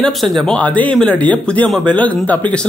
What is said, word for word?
அப் செஞ்சோமோ அதே இமெயில் ஐடியை புதிய மொபைல்ல இந்த அப்ளிகேஷன்